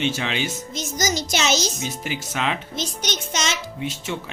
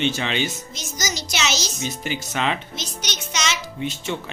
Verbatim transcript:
चाळीस वीस दोन्ही चाळीस वीस त्रिक साठ वीस त्रिक साठ वीस चौक